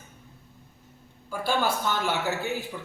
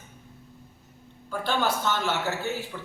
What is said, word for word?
प्रथम स्थान ला करके इस